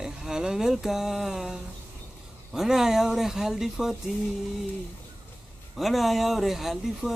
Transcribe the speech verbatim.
Hala belka wana yaure haldi foti wana yaure haldi foti